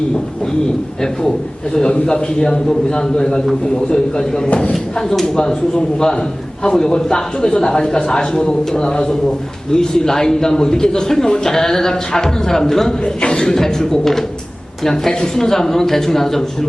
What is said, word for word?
E, F 해서 여기가 비례함도 무산도 해가지고 여기서 여기까지가 뭐 탄성 구간, 수송 구간 하고 이걸 딱 쪼개서 나가니까 사십오 도로 나가서 뭐 루이스 라인이다 뭐 이렇게 해서 설명을 쫙 잘 하는 사람들은 규칙을 대출 거고 그냥 대충 쓰는 사람들은 대충 나눠 잡을 수